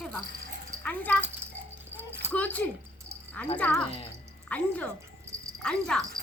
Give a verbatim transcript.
해봐. 앉아. 그렇지. 앉아. 앉아. 앉아.